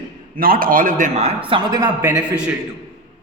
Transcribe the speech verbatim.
Not all of them are. Some of them are beneficial too.